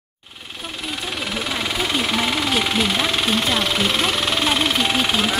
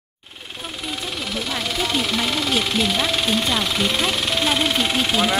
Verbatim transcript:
Công ty trách nhiệm hữu hạn Thiết bị máy nông nghiệp miền Bắc kính chào quý khách, là đơn vị uy tín